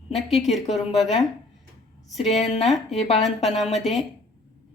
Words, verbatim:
नक्की खीर करून बघा. स्त्रियांना हे बाळंतपणामध्ये